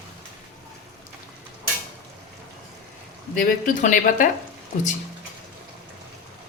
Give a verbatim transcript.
দেব একটু ধনেপাতা কুচি।